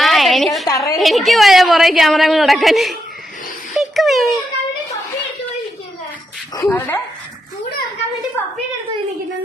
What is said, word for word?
എനിക്ക് പോയാ പുറേ ക്യാമറ കൊണ്ട് നടക്കാൻ.